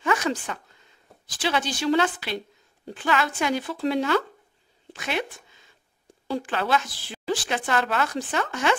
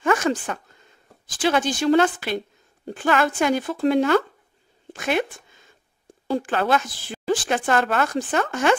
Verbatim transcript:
ها خمسة شتو غادي يجيو ملاصقين. نطلع عاوتاني فوق منها بخيط ونطلع واحد جوج ثلاثة أربعة خمسة، ها